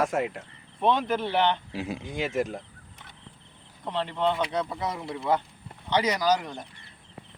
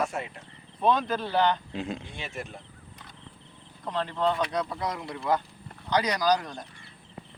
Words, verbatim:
Pass ஆகிட்டேன். Phone தெரியல, நீயே தெரியல. கமாண்டிப்பா பக்கா பக்கா இருக்கும் பெரியப்பா. ஆடியோ நல்லா இருக்குதுல்ல.